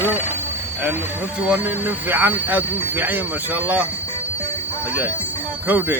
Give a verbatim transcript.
runtii waa nin nin fiican aad u fiican yahay maasha allah hajaay kowdhe